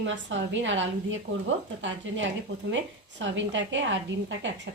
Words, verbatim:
মাছ soybean আর আলু দিয়ে করব। তো তার জন্য আগে প্রথমে সয়াবিনটাকে আর ডিমটাকে একসাথে